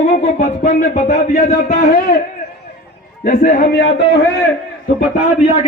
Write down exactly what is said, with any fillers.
लोगों को बचपन में बता दिया जाता है, जैसे हम यादव हैं तो बता दिया